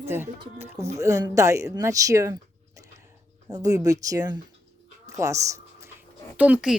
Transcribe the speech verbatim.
в, да, наче вибиті. Клас. Тонкий